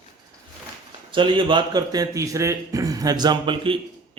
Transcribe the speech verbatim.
चलिए बात करते हैं तीसरे एग्जाम्पल की।